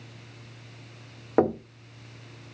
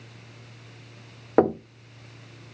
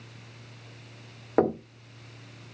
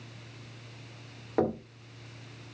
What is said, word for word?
(no speech)